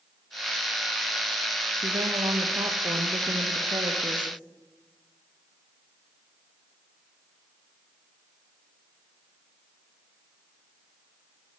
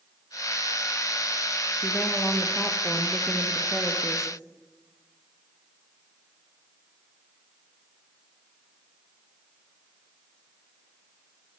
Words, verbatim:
She ran along the platform, looking into the carriages.